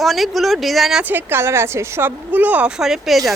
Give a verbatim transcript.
অনেকগুলো ডিজাইন আছে, কালার আছে, সবগুলো অফারে পেয়ে যাচ্ছে।